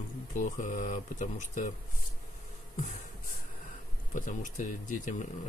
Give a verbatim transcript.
плохо, потому что потому что детям